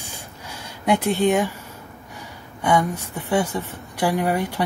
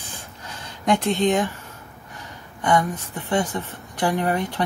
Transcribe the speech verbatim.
Nettie here. Um, it's the first of January twenty